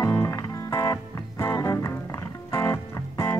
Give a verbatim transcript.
(no speech)